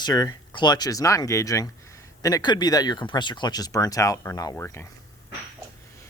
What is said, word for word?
compressor clutch is not engaging, then it could be that your compressor clutch is burnt out or not working.